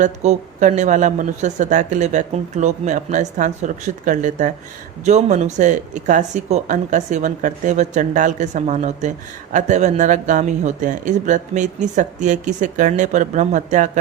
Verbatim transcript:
व्रत को करने वाला मनुष्य सदा के लिए वैकुंठ लोक में अपना स्थान सुरक्षित कर लेता है। जो मनुष्य एकादशी को अन्न का सेवन करते हैं वह चंडाल के समान होते हैं, अतः वह नरकगामी होते हैं। इस व्रत में इतनी शक्ति है कि इसे करने पर ब्रह्म हत्या